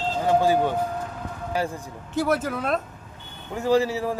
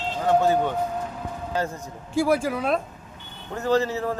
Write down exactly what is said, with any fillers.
প্রদীপ ঘোষ এসেছিল। কি বলছেন ওনারা? পুলিশ বলছে নিজে